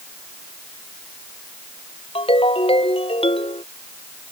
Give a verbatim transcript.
(no speech)